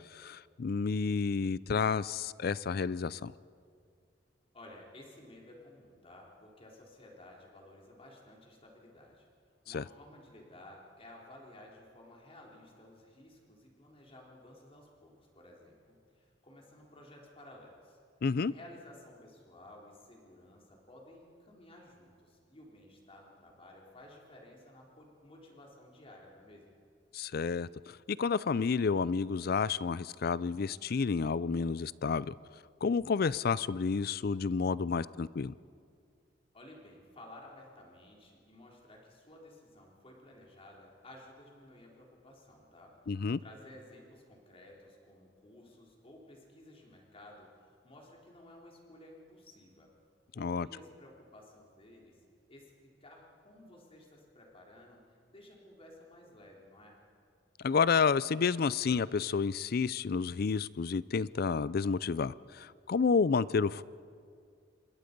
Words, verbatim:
me traz essa realização? Olha, esse medo é comum, tá? Porque a sociedade valoriza bastante a estabilidade. Uma Certo. forma de lidar é avaliar de forma realista os riscos e planejar mudanças aos poucos, por exemplo, começando projetos paralelos. Uhum. Realização pessoal e segurança podem caminhar juntos, e o bem-estar no trabalho faz diferença na po- motivação diária, não é mesmo? Certo. E quando a família ou amigos acham arriscado investir em algo menos estável, como conversar sobre isso de modo mais tranquilo? Olhe bem, falar abertamente e mostrar que sua decisão foi planejada ajuda a diminuir a preocupação, tá? Uhum. Trazer exemplos concretos, como cursos ou pesquisas de mercado, mostra que não é uma escolha impulsiva. Ouvir as Ótimo. preocupações deles, explicar como você está se preparando, deixa a conversa mais leve, não é? Agora, se mesmo assim a pessoa insiste nos riscos e tenta desmotivar, como manter o foco?